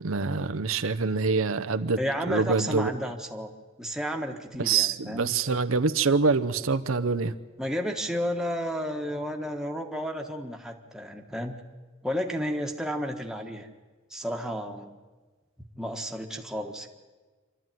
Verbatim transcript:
ما مش شايف ان هي هي ادت عملت ربع اقصى ما الدور. عندها بصراحه، بس هي عملت كتير يعني، بس فاهم. بس ما جابتش ربع المستوى بتاع دنيا. ما جابتش ولا ولا ربع ولا ثمن حتى يعني، فاهم. ولكن هي استر عملت اللي عليها الصراحه، ما قصرتش خالص.